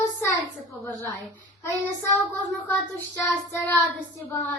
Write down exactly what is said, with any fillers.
Серце побажає, хай несе у кожну хату щастя, радості багато.